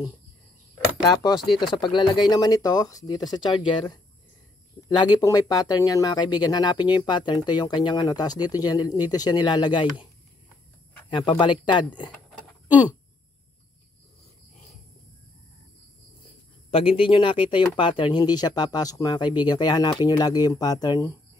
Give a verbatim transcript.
Tapos dito sa paglalagay naman ito, dito sa charger, lagi pong may pattern yan mga kaibigan. Hanapin nyo yung pattern, ito yung kanyang ano, tapos dito, dito siya nilalagay. Yan, pabaliktad. Pag hindi nyo nakita yung pattern, hindi siya papasok mga kaibigan. Kaya hanapin nyo lagi yung pattern.